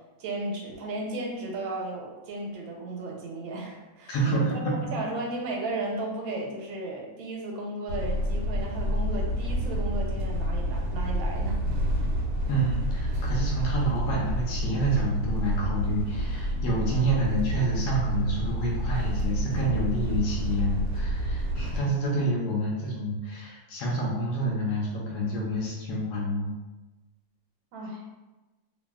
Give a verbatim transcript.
兼职，他连兼职都要有兼职的工作经验。我想说，你每个人都不给就是第一次工作的人机会，那他的工作第一次的工作经验哪里来哪里来呢？嗯，可是从他老板那个企业的角度来考虑，有经验的人确实上岗的速度会快一些，是更有利于企业的。但是这对于我们这种想找工作的人来说，可能就有点死循环了。唉。